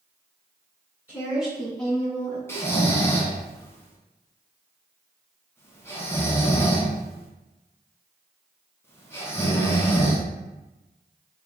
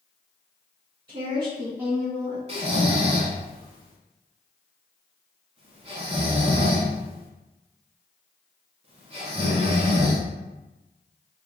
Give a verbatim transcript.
Cherish the annual